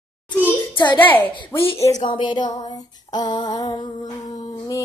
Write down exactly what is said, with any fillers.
Today we is gonna be doing um.